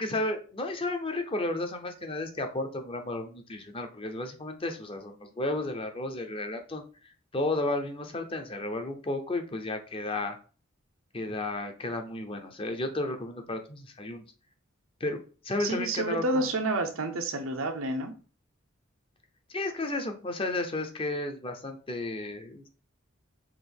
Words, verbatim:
que sabe, no, y sabe muy rico, la verdad, son más que nada es que aporta un gran valor nutricional, porque es básicamente eso, o sea, son los huevos, el arroz, el, el atún, todo va al mismo sartén, se revuelve un poco y pues ya queda, queda, queda muy bueno. O sea, yo te lo recomiendo para tus desayunos. Pero, ¿sabes Sí, también que sobre todo no? suena bastante saludable, ¿no? Sí, es que es eso, o sea, es eso, es que es bastante,